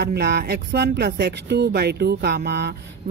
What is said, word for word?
formula X one plus X two by two comma